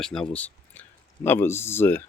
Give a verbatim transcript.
nawóz. Nawóz z